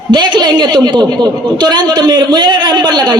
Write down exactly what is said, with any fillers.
देख लेंगे तुमको। तुरंत मेरे मेरा नंबर लगाइए।